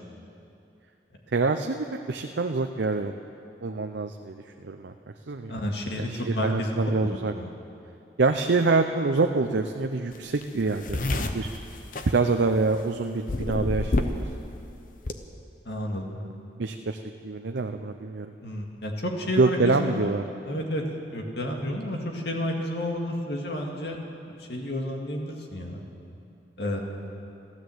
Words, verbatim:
Terazide demek ışıktan uzak bir yerde olman lazım diye düşünüyorum ben. Haksız mıyım? Ha, Yani şehrin çok şehir hayatından merkezinde biraz değil mi? uzak. Ya şehir hayatından uzak olacaksın ya da yüksek bir yerde. Bir plazada veya uzun bir binada yaşayacaksın. Ha, anladım. Beşiktaş'taki gibi ne derler buna bilmiyorum. Hımm. Ya, çok şehir Gökdelen mi merkezinde. diyorlar? Evet, evet, gökdelen diyorlar ama çok şehir merkezinde olmadığın sürece bence şeyi gözlemleyebilirsin ya. Eee